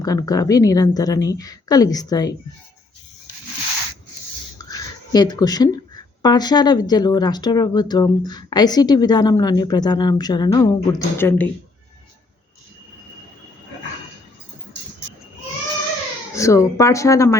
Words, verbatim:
కనుక అవి నిరంతరాన్ని కలిగిస్తాయి. ఎయిత్ క్వశ్చన్, పాఠశాల విద్యలో రాష్ట్ర ప్రభుత్వం ఐసీటీ విధానంలోని ప్రధాన అంశాలను గుర్తించండి. సో పాఠశాల